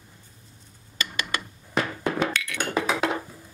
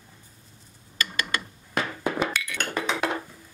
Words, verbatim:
(no speech)